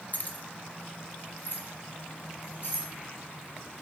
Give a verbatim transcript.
(no speech)